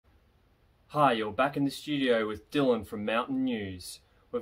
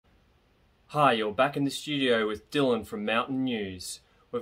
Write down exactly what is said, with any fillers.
Hi, you're back in the studio with Dylan from Mountain News. We've